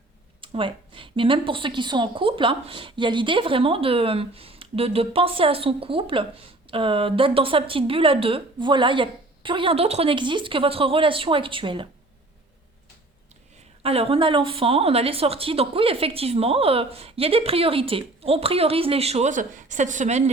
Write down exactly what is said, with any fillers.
Ouais. Mais même pour ceux qui sont en couple, hein, il y a l'idée vraiment de, de, de penser à son couple, euh, d'être dans sa petite bulle à deux. Voilà, il n'y a plus rien d'autre n'existe que votre relation actuelle. Alors, on a l'enfant, on a les sorties. Donc oui, effectivement, euh, il y a des priorités. On priorise les choses cette semaine.